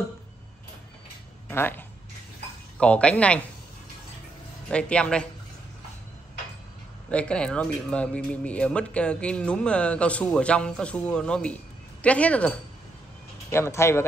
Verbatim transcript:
Đấy. Cỏ cánh nành. Đây tem đây. Đây cái này nó bị mà bị bị, bị mất cái, cái núm cao su ở trong, cao su nó bị tuét hết rồi. Em mà thay vào